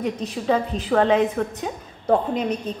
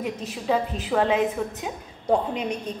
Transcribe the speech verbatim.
যে টিস্যুটা ভিজুয়ালাইজ হচ্ছে তখনই আমি কি